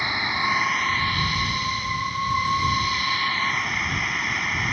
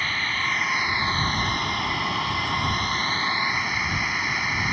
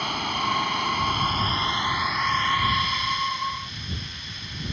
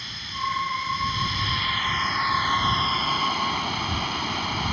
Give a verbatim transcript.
(no speech)